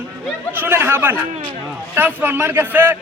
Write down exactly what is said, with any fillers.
শুনেন হাবানা ট্রান্সফরমার গেছে